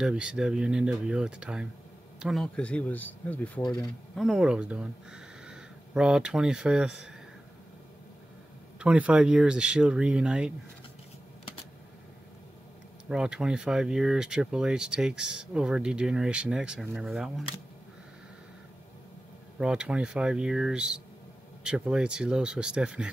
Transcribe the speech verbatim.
W C W and N W O at the time. Oh no, because he was, it was before then. I don't know what I was doing. Raw twenty-fifth. twenty-five years, the Shield reunite. Raw twenty-five years, Triple H takes over D-Generation X. I remember that one. Raw twenty-five years, Triple H elops with Stephanie